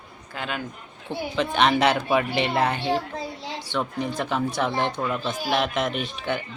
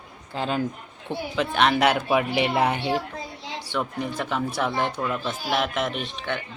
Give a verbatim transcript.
कारण खूपच अंधार पडलेला आहे. स्वप्नीलचं काम चालू आहे. थोडा बसला आता रेस्ट कर